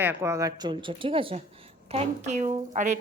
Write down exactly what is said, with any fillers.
Aquaguard চলছে, ঠিক আছে? Thank you. আর